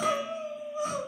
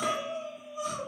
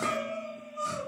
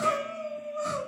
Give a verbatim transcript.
(no speech)